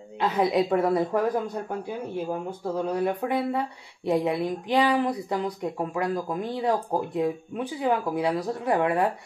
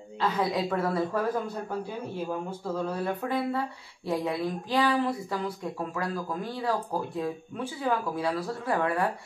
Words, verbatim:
Ajá, el, perdón, el jueves vamos al panteón y llevamos todo lo de la ofrenda y allá limpiamos y estamos que comprando comida o co- lle- muchos llevan comida. Nosotros la verdad